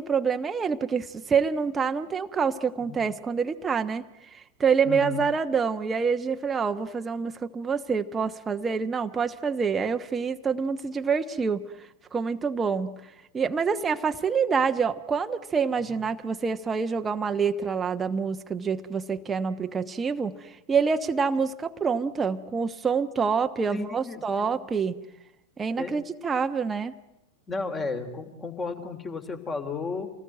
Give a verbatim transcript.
o problema é ele, porque se ele não tá, não tem o caos que acontece quando ele tá, né? Então ele é meio Uhum. azaradão. E aí a gente falei, ó, vou fazer uma música com você, posso fazer? Ele, não, pode fazer. Aí eu fiz, todo mundo se divertiu. Ficou muito bom. E- mas assim, a facilidade, ó, quando que você ia imaginar que você ia só ir jogar uma letra lá da música do jeito que você quer no aplicativo e ele ia te dar a música pronta, com o som top, a Sim, voz sim. top. É É, inacreditável, né? não, é, con- concordo com o que você falou.